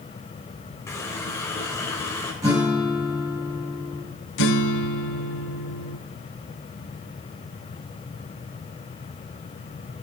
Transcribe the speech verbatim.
(no speech)